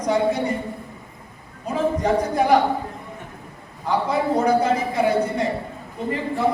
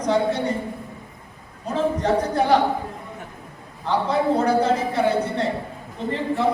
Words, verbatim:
सारखं नाही, म्हणून ज्याचं त्याला आपण ओढाताणी करायची नाही. तुम्ही